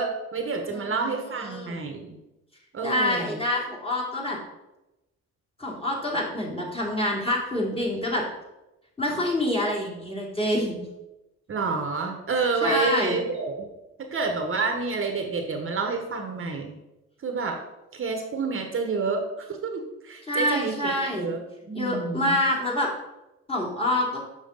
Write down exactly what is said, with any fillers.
ไว้เดี๋ยวจะมาเล่าให้ฟังใหม่ได้ได้ของอ้อก็แบบของอ้อก็แบบเหมือนแบบทำงานภาคพื้นดินก็แบบไม่ค่อยมีอะไรอย่างนี้เลยเจหรอเออไว้ถ้าเกิดแบบว่ามีอะไรเด็ดๆเดี๋ยวมาเล่าให้ฟังใหม่คือแบบเคสพวกนี้จะเยอะใช่ใช่เยอะเยอะมากแล้วแบบของอ้อก็